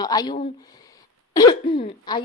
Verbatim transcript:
hay un hay